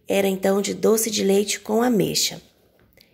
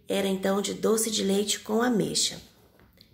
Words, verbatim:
Era então de doce de leite com ameixa.